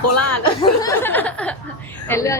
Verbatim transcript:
โคราชในเรื่อง